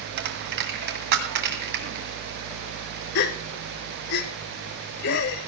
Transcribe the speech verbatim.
(no speech)